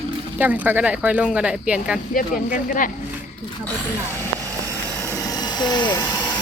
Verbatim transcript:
จำให้ค่อยก็ได้ค่อยลงก็ได้เปลี่ยนกันเดี๋ยวเปลี่ยนกันก็ได้เอาไปเป็นหลายโอเค